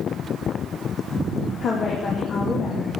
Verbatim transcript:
How right running all the better.